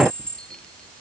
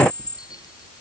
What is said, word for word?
(no speech)